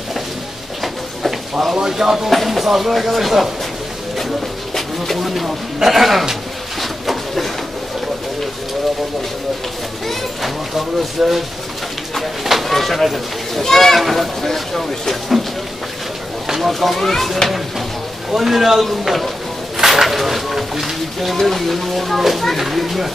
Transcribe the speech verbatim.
Paralar kağıt olsun misafir arkadaşlar. Allah kabul etsin. Teşekkür ederim. Allah kabul etsin. on lira al bunlar. Biz bir kere verin, benim oğlum oldu. yirmi.